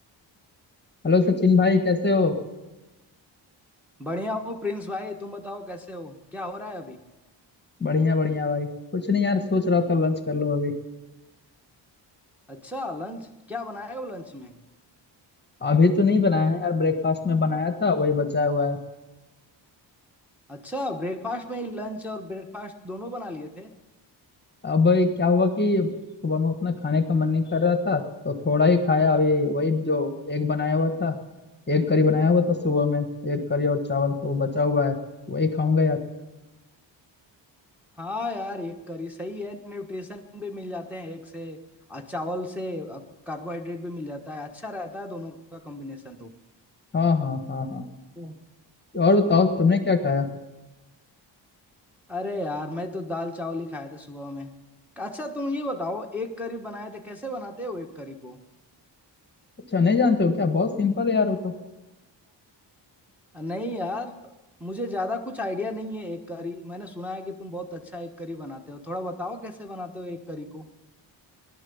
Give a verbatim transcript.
Hello Sachin भाई, कैसे हो? बढ़िया हूँ प्रिंस भाई। तुम बताओ कैसे हो, क्या हो रहा है अभी। बढ़िया बढ़िया भाई। कुछ नहीं यार, सोच रहा था लंच कर लो अभी। अच्छा, लंच क्या बनाया हो लंच में। अभी तो नहीं बनाया है यार, ब्रेकफास्ट में बनाया था, वही बचा हुआ है। अच्छा, ब्रेकफास्ट में ही लंच और ब्रेकफास्ट दोनों बना लिए थे। अब भाई क्या हुआ कि सुबह में उतना खाने का मन नहीं कर रहा था, तो थोड़ा ही खाया। अभी वही जो एग बनाया हुआ था, एग करी बनाया हुआ था सुबह में। एग करी और चावल तो बचा हुआ है, वही खाऊंगा यार। हाँ यार, एक करी सही है, न्यूट्रिशन भी मिल जाते हैं एक से। और चावल से कार्बोहाइड्रेट भी मिल जाता है, अच्छा रहता है दोनों का कॉम्बिनेशन तो। हाँ हाँ हाँ हाँ। तो और बताओ, तुमने क्या खाया? अरे यार, मैं तो दाल चावल ही खाए थे सुबह में। अच्छा तुम ये बताओ, एक करी बनाए थे, कैसे बनाते हो एक करी को। अच्छा, नहीं जानते हो क्या? बहुत सिंपल है यार वो तो। नहीं यार, मुझे ज्यादा कुछ आइडिया नहीं है एक करी। मैंने सुना है कि तुम बहुत अच्छा एक करी बनाते हो, थोड़ा बताओ कैसे बनाते हो एक करी को।